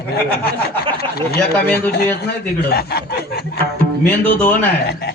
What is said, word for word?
एका मेंदूची येत नाही तिकडं, मेंदू दोन आहे.